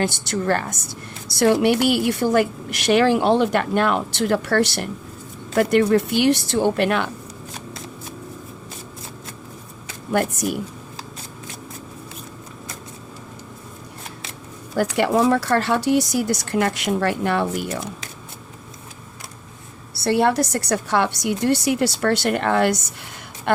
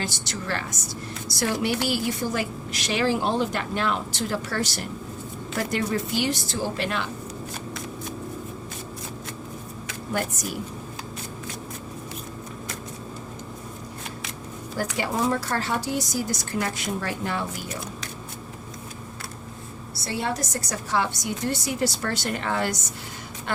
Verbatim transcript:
to rest. So maybe you feel like sharing all of that now to the person, but they refuse to open up. Let's see. Let's get one more card. How do you see this connection right now, Leo? So you have the Six of Cups. You do see this person as